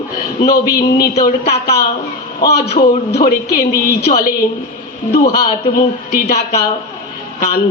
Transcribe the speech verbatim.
নবীন নিতর কাকা অঝোর ধরে কেঁদেই চলেন, দুহাত মুখটি ঢাকা। কান